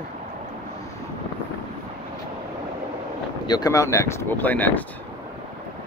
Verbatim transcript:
You'll come out next. We'll play next.